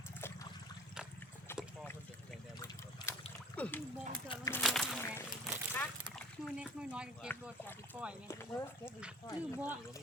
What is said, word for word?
พ่อคนเด็กอะไรแนวนี้โบเจอมันน้อยๆนะช่วยเน็กน้อยๆเก็บรถจากที่ปล่อยเนี่ยเก็บอีกปล่อยคือโบ